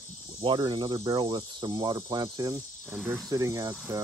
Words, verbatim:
water in another barrel with some water plants in, and they're sitting at uh,